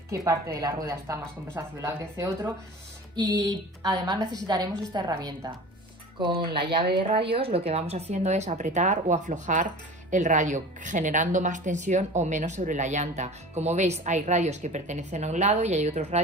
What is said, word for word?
qué parte de la rueda está más compensada sobre la que otro. Y además necesitaremos esta herramienta. Con la llave de radios lo que vamos haciendo es apretar o aflojar el radio, generando más tensión o menos sobre la llanta. Como veis, hay radios que pertenecen a un lado y hay otros radios